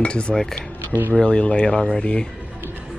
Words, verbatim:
It is like really late already.